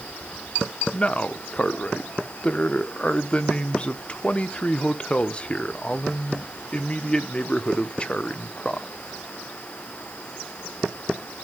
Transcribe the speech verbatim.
Now, Cartwright, there are the names of twenty-three hotels here, all in the immediate neighborhood of Charing Cross.